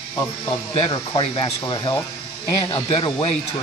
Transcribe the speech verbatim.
of, of better cardiovascular health and a better way to